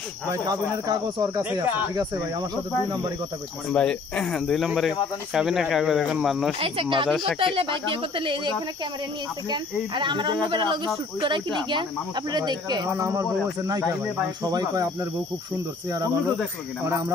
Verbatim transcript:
ভাই কাবিনের কাগজ ওর কাছে আছে, ঠিক আছে ভাই, আমার সাথে দুই নম্বরই কথা কইতে ভাই, দুই নম্বরে কাবিনের কাগজ এখন মানুষ মাজার সাক্ষী করতে ভাই বিয়ে করতে এখানে ক্যামেরা নিয়ে এসে কেন আর আমার মোবাইলের লগে শুট করা কি লিগে আপনারা দেখে আমার বউ আছে নাই ভাই, সবাই কয় আপনার বউ খুব সুন্দর চেহারা ভালো, আর আমরা